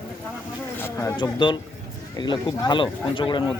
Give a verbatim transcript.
আপনার জগদল, এগুলো খুব ভালো পঞ্চগড়ের মধ্যে।